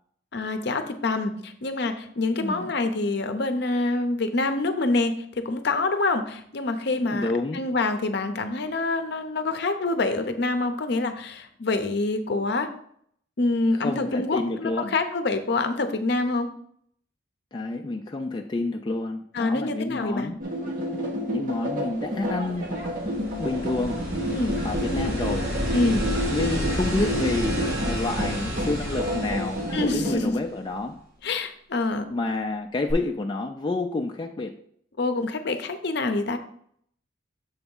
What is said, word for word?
À, cháo thịt bằm, nhưng mà những cái món Ừm. này thì ở bên, a, Việt Nam nước mình nè thì cũng có, đúng hông? Nhưng mà khi mà Đúng. ăn vào thì bạn cảm thấy nó nó nó có khác với vị ở Việt Nam hông? Có nghĩa là vị của, ừm, ẩm thực Không thể Trung Quốc tin được nó có luôn. khác với vị của ẩm thực Việt Nam hông? Đấy, mình không thể tin được luôn. À, Nó nó là như thế những nào vậy bạn? món những món mình đã ăn bình thường Ừm. ở Việt Nam rồi, Ừm. nhưng không biết vì một loại siêu năng lực nào Ừm. của cái người đầu bếp ở đó Ờ. mà cái vị của nó vô cùng khác biệt. Vô cùng khác biệt, khác như nào vậy ta?